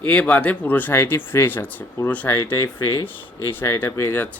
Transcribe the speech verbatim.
এ বাদে পুরো শাড়িটি ফ্রেশ আছে, পুরো শাড়িটাই ফ্রেশ। এই শাড়িটা পেয়ে যাচ্ছে